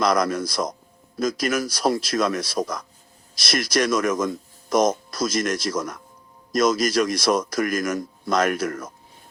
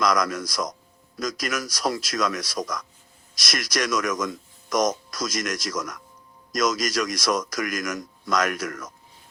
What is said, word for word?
말하면서 느끼는 성취감에 속아 실제 노력은 더 부진해지거나 여기저기서 들리는 말들로